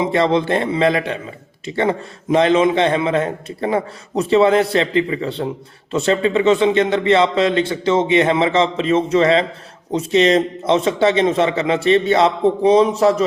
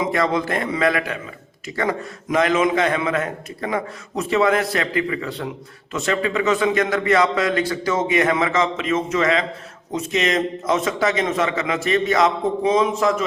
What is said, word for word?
हम क्या बोलते हैं, मैलेट हैमर, ठीक है ना, नायलॉन का हैमर है, ठीक है ना। उसके बाद है सेफ्टी प्रिकॉशन। तो सेफ्टी प्रिकॉशन के अंदर भी आप लिख सकते हो कि हैमर का प्रयोग जो है उसके आवश्यकता के अनुसार करना चाहिए भी आपको कौन सा जो